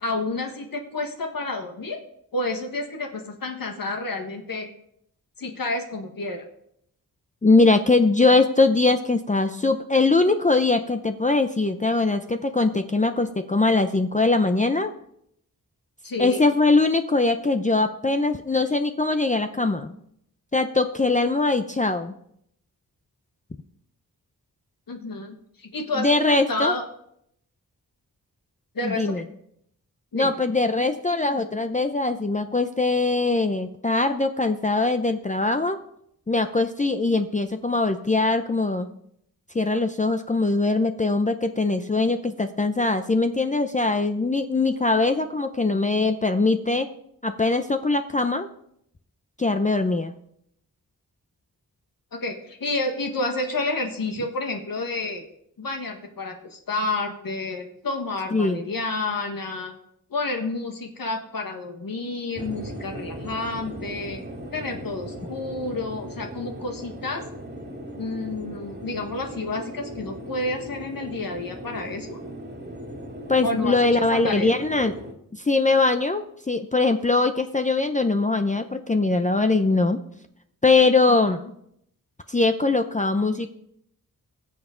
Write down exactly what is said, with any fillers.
¿Aún así te cuesta para dormir? ¿O esos días que te acuestas tan cansada realmente si caes como piedra? Mira que yo estos días que estaba súper, el único día que te puedo decir, ¿te acuerdas que te conté que me acosté como a las cinco de la mañana? Ese Sí. fue el único día que yo apenas, no sé ni cómo llegué a la cama. O sea, toqué la almohada y chao. Ujú. Y tú has De resto, intentado, de resto, dime. ¿qué? No, pues Dime. de resto, las otras veces así me acueste tarde o cansado desde el trabajo, me acuesto y, y empiezo como a voltear, como cierra los ojos, como duérmete, hombre, que tenés sueño, que estás cansada, ¿sí me entiendes? O sea, es mi, mi cabeza como que no me permite, apenas toco la cama, quedarme dormida. Ok. Y, y tú has hecho el ejercicio, por ejemplo, de bañarte para acostarte, tomar Sí. valeriana, poner música para dormir, música relajante, tener todo oscuro, o sea, como cositas, mm, digámoslo así, básicas que uno puede hacer en el día a día para eso, o Pues no lo has de hecho la esa tarea. valeriana, sí me baño, sí, por ejemplo, hoy que está lloviendo no me bañé porque mira la valeriana, no, Ajá. pero sí he colocado música